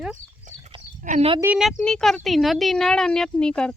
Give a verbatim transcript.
નદી ને જ નહીં કરતી, નદી નાળા ને જ નહીં કરતી.